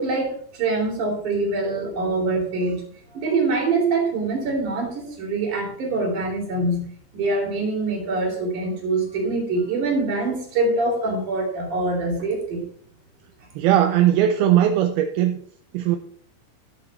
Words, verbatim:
like triumphs of free will over fate. They remind us that humans are not just reactive organisms, they are meaning makers who can choose dignity even when stripped of comfort or safety. Yeah, and yet from my perspective, if you